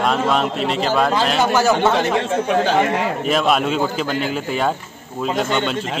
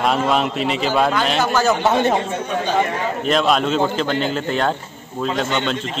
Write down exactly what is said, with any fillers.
भांग वांग पीने के बाद मैं ये अब आलू के गुटके बनने के लिए तैयार, पूरी लगभग बन चुकी है।